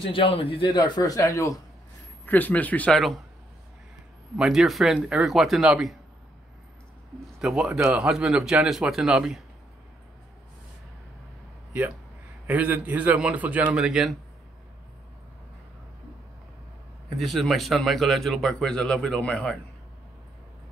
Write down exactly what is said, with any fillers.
Ladies and gentlemen, he did our first annual Christmas recital. My dear friend Eric Watanabe, the, the husband of Janice Watanabe. Yep. And here's a, here's a wonderful gentleman again. And this is my son, Michelangelo Barquez, I love with all my heart.